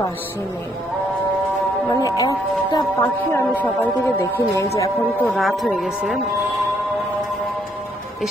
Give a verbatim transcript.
আসেনি, মানে একটা পাখি আমি সকাল থেকে দেখিনি, যে এখন তো রাত হয়ে গেছে।